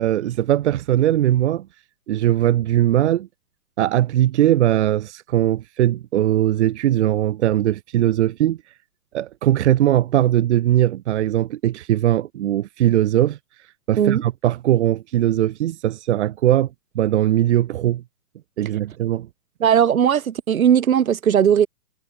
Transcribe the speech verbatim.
Euh, c'est pas personnel, mais moi, je vois du mal à appliquer bah, ce qu'on fait aux études, genre en termes de philosophie. Euh, concrètement, à part de devenir, par exemple, écrivain ou philosophe, bah, faire Oui. un parcours en philosophie, ça sert à quoi? Bah, dans le milieu pro, exactement. Bah alors moi, c'était uniquement parce que j'adorais.